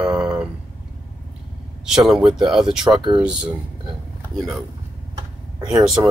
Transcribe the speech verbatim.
um, chilling with the other truckers and, and you know, hearing some of